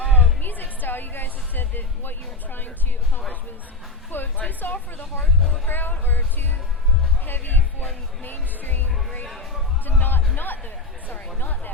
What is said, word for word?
Uh, music style, you guys have said that what you were trying to accomplish was, quote, too soft for the hardcore crowd or too heavy for mainstream radio. To not, not the, sorry, not that.